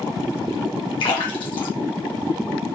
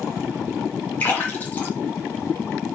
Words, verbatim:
(no speech)